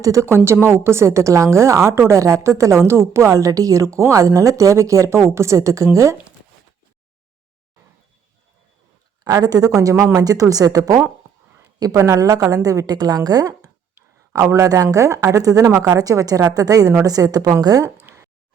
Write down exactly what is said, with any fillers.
அடுத்தது கொஞ்சமாக உப்பு சேர்த்துக்கலாங்க. ஆட்டோட ரத்தத்தில் வந்து உப்பு ஆல்ரெடி இருக்கும், அதனால தேவைக்கேற்ப உப்பு சேர்த்துக்குங்க. அடுத்தது கொஞ்சமாக மஞ்சத்தூள் சேர்த்துப்போம். இப்போ நல்லா கலந்து விட்டுக்கலாங்க. அவ்வளோதாங்க. அடுத்தது நம்ம கரைச்சி வச்ச ரத்தத்தை இதனோட சேர்த்துப்போங்க.